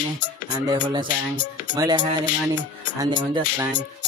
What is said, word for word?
and they full of sang. Well, I had the money and they on the slang.